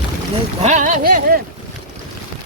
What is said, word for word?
હા હા હે હે